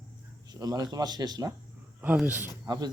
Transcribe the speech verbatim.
মানে তোমার শেষ না? হাফেজ। হাফেজ।